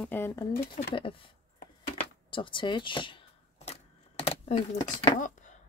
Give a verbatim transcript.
in a little bit of dottage over the top.